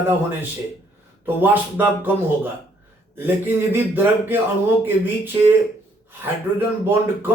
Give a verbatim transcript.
होने से तो वाष्प दाब कम होगा, लेकिन यदि द्रव के अणुओं के बीच हाइड्रोजन बॉन्ड कम